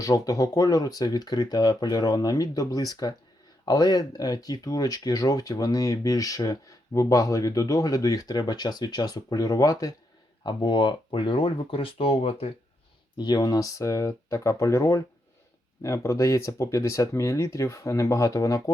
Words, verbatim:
жовтого кольору, це відкрита полірована мідь до блиска. Але ті турочки жовті, вони більш вибагливі до догляду, їх треба час від часу полірувати або поліроль використовувати. Є у нас така поліроль, продається по п'ятдесят мілілітрів, небагато вона коштує.